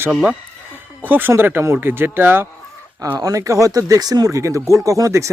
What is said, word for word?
মাশাআল্লাহ খুব সুন্দর একটা মুরগি, যেটা অনেকে হয়তো দেখছেন মুরগি কিন্তু গোল কখনো দেখছেন